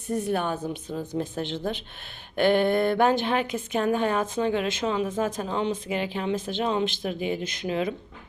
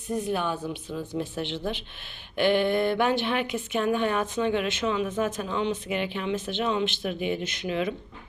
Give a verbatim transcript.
siz lazımsınız mesajıdır. Ee, bence herkes kendi hayatına göre şu anda zaten alması gereken mesajı almıştır diye düşünüyorum.